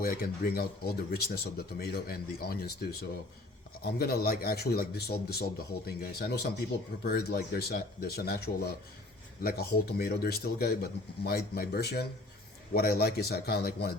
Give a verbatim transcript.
I can bring out all the richness of the tomato and the onions too. So I'm gonna like actually like dissolve dissolve the whole thing, guys. I know some people prepared like there's a there's an actual uh, like a whole tomato there still, guys. But my my version, what I like is I kind of like want to